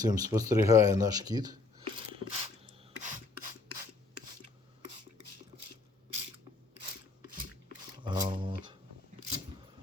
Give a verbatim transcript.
Цим спостерігає наш кіт. А от.